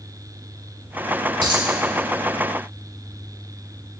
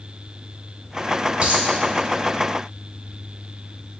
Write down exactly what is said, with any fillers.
(no speech)